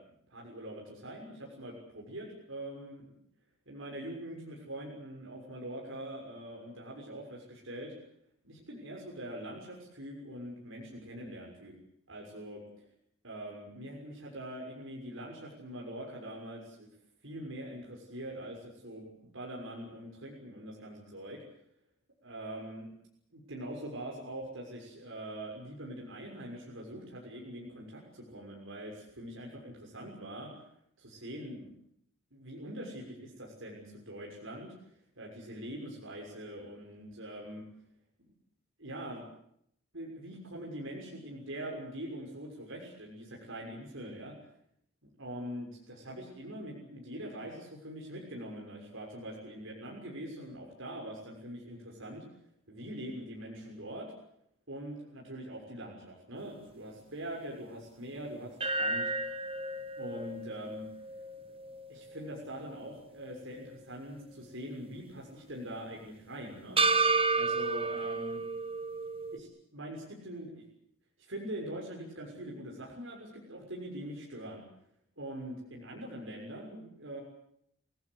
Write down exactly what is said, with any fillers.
Partyurlauber zu sein. Ich habe es mal probiert ähm, in meiner Jugend mit Freunden auf Mallorca äh, und da habe ich auch festgestellt, ich bin eher so der Landschaftstyp und Menschen kennenlernen-Typ. Also ähm, mir, mich hat da irgendwie die Landschaft in Mallorca damals viel mehr interessiert als jetzt so Ballermann und Trinken und das ganze Zeug. Ähm, genauso war es auch, dass ich äh, lieber mit den Einheimischen versucht hatte, irgendwie in Kontakt zu kommen, weil es für mich einfach interessant war, zu sehen, wie unterschiedlich ist das denn zu Deutschland, äh, diese Lebensweise und ähm, ja, wie kommen die Menschen in der Umgebung so zurecht, in dieser kleinen Insel, ja? Und das habe ich immer mit, mit jeder Reise so für mich mitgenommen. Ich war zum Beispiel in Vietnam gewesen und auch da war es dann für mich interessant, wie leben die Menschen dort und natürlich auch die Landschaft. Ne? Du hast Berge, du hast Meer, du hast Strand und ähm, ich finde das da dann auch äh, sehr interessant zu sehen, wie passe ich denn da eigentlich rein. Ne? Also ähm, ich meine, es gibt in, ich finde, in Deutschland gibt es ganz viele gute Sachen, aber es gibt auch Dinge, die mich stören. Und in anderen Ländern äh,